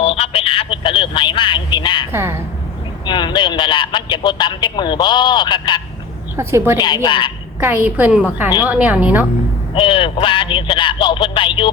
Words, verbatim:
เข้าไปหาเพิ่นก็เริ่มใหม่มากจริงๆนะค่ะอืมเริ่มแล้วล่ะมันจะบ่ตำจักมือบ่คักๆเขาสิบ่ได้เลี้ยงไก่เพิ่นบ่ค่ะเนาะแนวนี้เนาะเออว่าสิสละเว้าเพิ่นใบอยู่